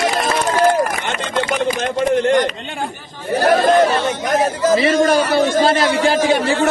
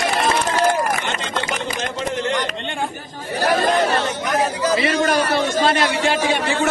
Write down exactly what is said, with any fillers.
మీరు కూడా ఒక ఉస్మానియా విద్యార్థిగా మీకు